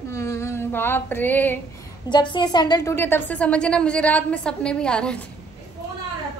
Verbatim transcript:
बाप रे, जब से ये सैंडल टूटी तब से समझिए ना मुझे रात में सपने भी आ रहे थे।